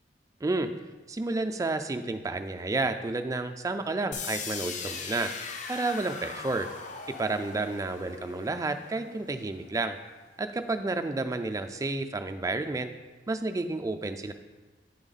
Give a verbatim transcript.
Hmm, simulan sa simpleng paanyaya tulad ng sama ka lang kahit manood ka muna para walang pressure. Iparamdam na welcome ang lahat kahit yung tahimik lang. At kapag naramdaman nilang safe ang environment, mas nagiging open sila